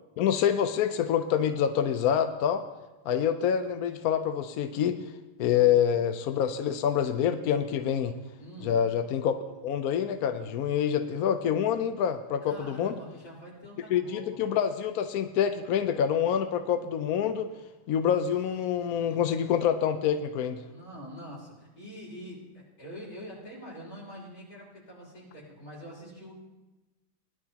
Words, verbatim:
Eu não sei você, que você falou que está meio desatualizado e tal. Aí eu até lembrei de falar para você aqui é, sobre a seleção brasileira, porque ano que vem Hum, já, já tem Copa do Mundo aí, né, cara? Em junho aí já teve, ó, que um aninho para a Copa do Mundo. caramba, já vai ter Você outra acredita que o Copa. Brasil tá sem técnico ainda, cara? Um ano para a Copa do Mundo e o Brasil não, não, não conseguiu contratar um técnico ainda. Não, nossa. E, e eu, eu até ima- eu não imaginei que era porque estava sem técnico, mas eu assisti o